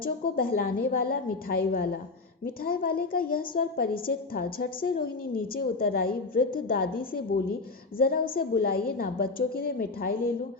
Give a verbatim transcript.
बच्चों को बहलाने वाला मिठाई वाला। मिठाई वाले का यह स्वर परिचित था। झट से रोहिणी नीचे उतर आई। वृद्ध दादी से बोली, जरा उसे बुलाइए ना, बच्चों के लिए मिठाई ले लूं।